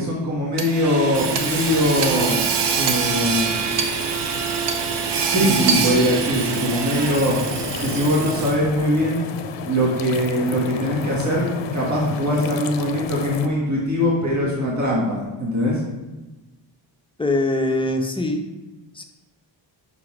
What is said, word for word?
Son como medio, medio eh, críticos, podría decir, como medio que si vos no sabés muy bien lo que, lo que tenés que hacer, capaz de jugar a un movimiento que es muy intuitivo, pero es una trampa, ¿entendés? Eh, sí.